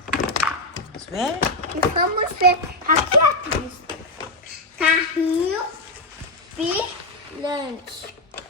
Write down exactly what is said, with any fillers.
Ve? E vamos ver aqui atrás. Carrinho, pirante.